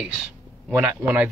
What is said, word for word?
When I when I